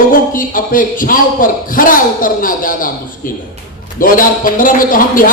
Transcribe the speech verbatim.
लोगों की अपेक्षाओं पर खरा उतरना ज्यादा मुश्किल है। दो हज़ार पंद्रह में तो हम बिहार